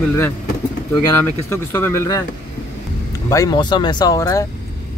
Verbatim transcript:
मिल रहे हैं, तो क्या नाम है, किस्तों किस्तों पे मिल रहे हैं भाई। मौसम ऐसा हो रहा है